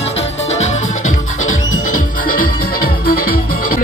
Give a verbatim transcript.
(no speech)